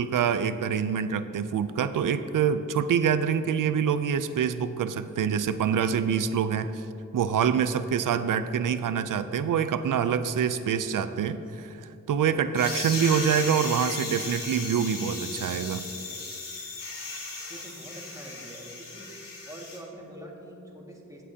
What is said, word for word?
का एक अरेंजमेंट रखते हैं फूड का, तो एक छोटी गैदरिंग के लिए भी लोग ये स्पेस बुक कर सकते हैं। जैसे पंद्रह से बीस लोग हैं, वो हॉल में सबके साथ बैठ के नहीं खाना चाहते, वो एक अपना अलग से स्पेस चाहते हैं, तो वो एक अट्रैक्शन भी हो जाएगा और वहाँ से डेफिनेटली व्यू भी बहुत अच्छा आएगा।